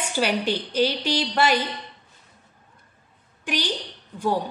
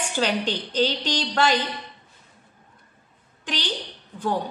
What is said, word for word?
twenty. eighty by three ohm.